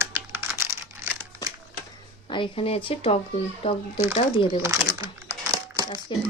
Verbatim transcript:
আর এখানে আছে টক দই, টক দইটাও দিয়ে দেবো এটা আজকে